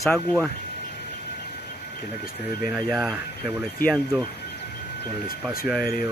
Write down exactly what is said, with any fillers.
Agua, que es la que ustedes ven allá revoleciendo por el espacio aéreo